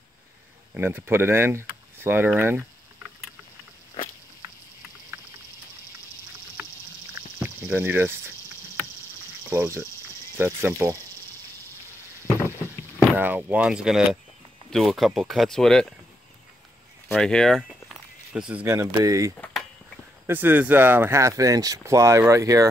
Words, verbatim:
And then to put it in, slide her in. And then you just close it. It's that simple. Now Juan's gonna do a couple cuts with it. Right here. This is gonna be, this is um, half inch ply right here.